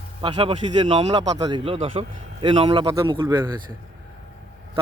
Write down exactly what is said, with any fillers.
পাশাপাশি যে নমলা পাতা যেগুলো দর্শক, এই নমলা পাতা মুকুল বের হয়েছে।